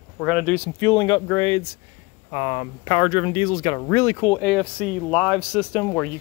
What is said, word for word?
We're going to do some fueling upgrades. Um, Power Driven Diesel's got a really cool A F C live system where you